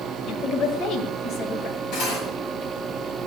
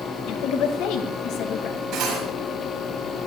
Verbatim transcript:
Can't think of a thing, he said regretfully.